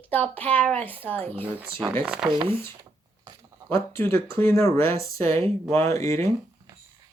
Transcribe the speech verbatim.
the parasite. 그렇지. Next page. What do the cleaner rats say while eating?